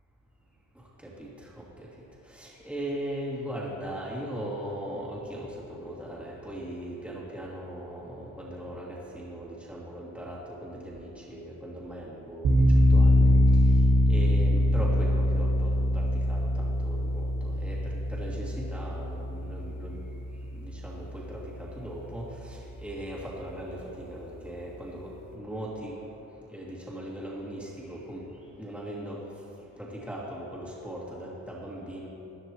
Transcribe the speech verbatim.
Ho capito, ho capito. E guarda, io anch'io non sapevo nuotare, poi piano piano, quando ero ragazzino, diciamo, l'ho imparato con degli amici, quando ormai avevo diciotto anni, e, però poi non ho più praticato tanto il nuoto e per, per necessità l'ho, l'ho, diciamo, poi praticato dopo e ho fatto una grande fatica perché quando nuoti, eh, diciamo, a livello agonistico, com- non avendo praticato quello sport da, da bambino,